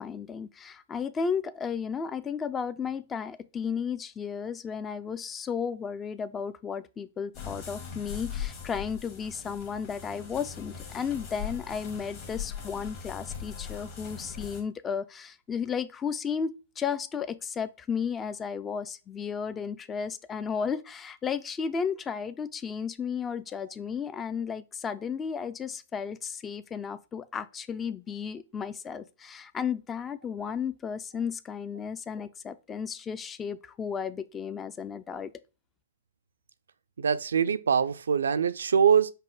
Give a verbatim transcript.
finding. I think, uh, you know, I think about my ti teenage years when I was so worried about what people thought of me, trying to be someone that I wasn't. And then I met this one class teacher who seemed, uh, like, who seemed just to accept me as I was, weird interest and all. Like, she didn't try to change me or judge me, and like suddenly I just felt safe enough to actually be myself. And that one person's kindness and acceptance just shaped who I became as an adult. That's really powerful, and it shows